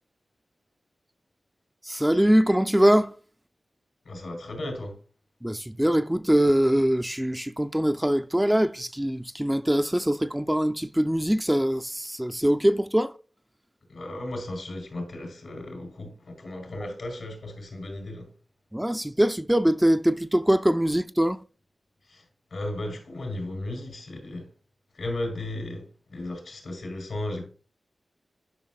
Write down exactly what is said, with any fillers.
Salut, comment tu vas? Bah, ça va très bien et toi? Bah super, écoute, euh, je suis je suis content d'être avec toi là, et puis ce qui, ce qui m'intéresserait, ça serait qu'on parle un petit peu de musique, ça, ça- c'est ok pour toi? Bah, ouais, moi, c'est un sujet qui m'intéresse euh, beaucoup. Enfin, pour ma première tâche, je pense que c'est une bonne idée là. Ouais, super, super, bah t'es t'es plutôt quoi comme musique toi? Euh, bah, du coup, moi, niveau musique, c'est quand même euh, des, des artistes assez récents. J'ai